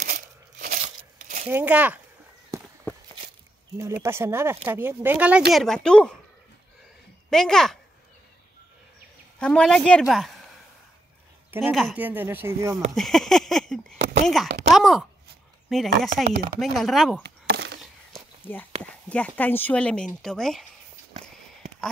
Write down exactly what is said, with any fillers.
Venga. No le pasa nada, está bien. Venga a la hierba, tú. Venga. Vamos a la hierba. Que no se entiende en ese idioma. Venga, vamos. Mira, ya se ha ido. Venga, el rabo. Ya está, ya está en su elemento, ¿ves?